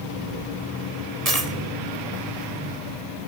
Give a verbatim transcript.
(no speech)